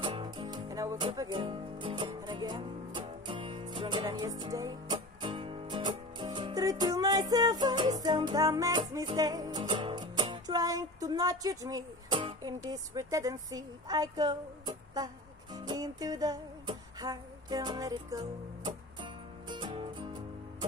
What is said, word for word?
And I woke up again and again, stronger than yesterday. That I feel myself and sometimes makes me stay, trying to not judge me in this redundancy. I go back into the heart and let it go.